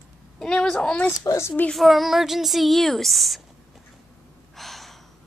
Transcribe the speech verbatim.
And it was only supposed to be for emergency use.